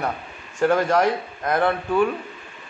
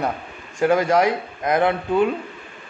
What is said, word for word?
না, সেটা যাই অ্যাড অন টুল,